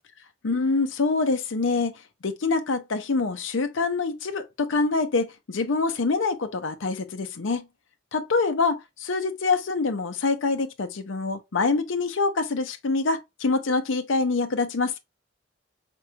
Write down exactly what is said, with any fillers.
うーん、そうですね。できなかった日も習慣の一部と考えて自分を責めないことが大切ですね。例えば、数日休んでも再開できた自分を前向きに評価する仕組みが気持ちの切り替えに役立ちます。